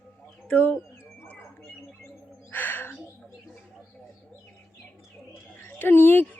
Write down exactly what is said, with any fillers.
তো এটা নিয়ে